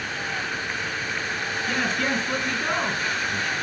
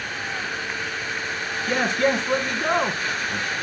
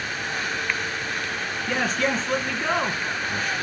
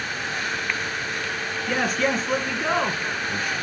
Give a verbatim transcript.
Yes, yes, let me go.